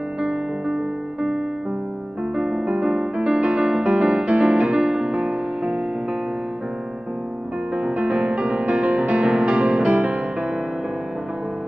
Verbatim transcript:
(no speech)